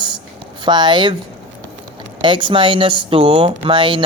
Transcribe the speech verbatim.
five x minus two minus